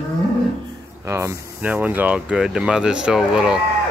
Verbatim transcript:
Um, that one's all good. The mother's still a little